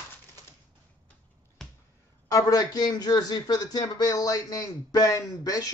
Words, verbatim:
Upper Deck game jersey for the Tampa Bay Lightning, Ben Bishop.